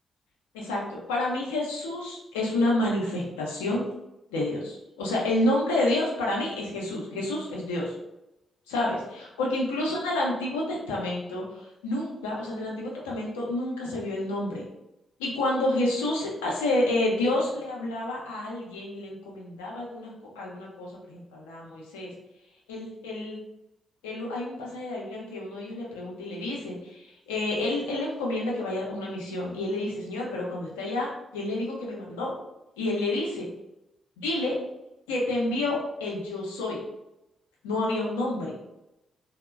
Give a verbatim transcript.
Exacto. Para mí Jesús es una manifestación de Dios. O sea, el nombre de Dios para mí es Jesús. Jesús es Dios, ¿sabes? Porque incluso en el Antiguo Testamento, nunca, o sea, en el Antiguo Testamento nunca se vio el nombre. Y cuando Jesús hace, eh, Dios le hablaba a alguien y le encomendaba alguna, co- alguna cosa, por ejemplo, hablaba a Moisés, él, él, él- hay un pasaje de la Biblia que uno de ellos le pregunta y le dice, eh, él, él le encomienda que vaya a una misión y él le dice, Señor, pero cuando esté allá, yo le digo que me mandó. Y él le dice, dile que te envió el yo soy. No había un nombre.